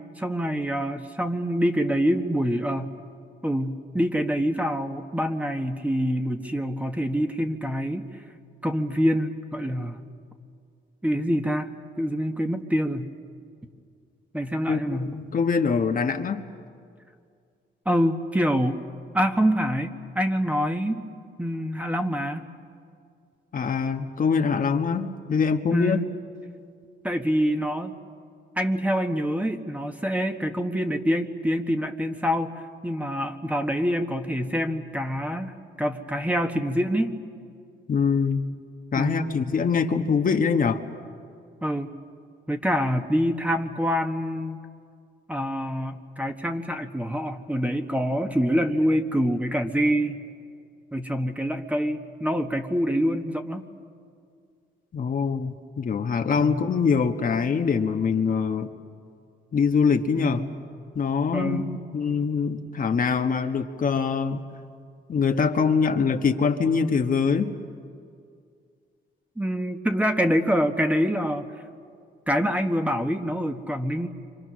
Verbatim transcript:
Xong ngày uh, xong đi cái đấy buổi uh, ừ, đi cái đấy vào ban ngày thì buổi chiều có thể đi thêm cái công viên gọi là cái gì ta, tự dưng quên mất tiêu rồi. Mình xem lại xem nào. Công viên ở Đà Nẵng á? Ừ, kiểu à không phải, anh đang nói um, Hạ Long mà. À, công viên Hạ Long á? Nhưng em không biết. Ừ. Tại vì nó, anh theo anh nhớ ấy, nó sẽ cái công viên đấy thì anh, thì anh tìm lại tên sau, nhưng mà vào đấy thì em có thể xem cá cá cá heo trình diễn ấy. Ừ. Cá heo trình diễn nghe cũng thú vị đấy nhở. Ừ, với cả đi tham quan uh, cái trang trại của họ. Ở đấy có chủ yếu là nuôi cừu với cả dê, rồi trồng mấy cái loại cây, nó ở cái khu đấy luôn, rộng lắm. Ồ, kiểu Hạ Long cũng nhiều cái để mà mình uh, đi du lịch ấy nhờ. Nó ừ. um, thảo nào mà được uh, người ta công nhận là kỳ quan thiên nhiên thế giới. Ừ, thực ra cái đấy cái đấy là cái mà anh vừa bảo ấy, nó ở Quảng Ninh.